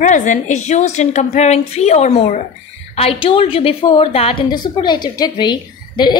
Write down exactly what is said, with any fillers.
present is used in comparing three or more. I told you before that in the superlative degree, there